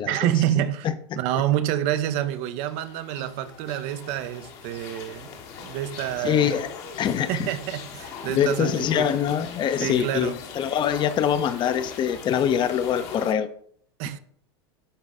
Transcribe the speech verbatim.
No, muchas gracias, amigo. Y ya mándame la factura de esta, este, de esta, sí. de, de esta sesión, ¿no? Eh, sí, sí, claro. Te lo, ya te lo voy a mandar, este, te lo hago llegar luego al correo.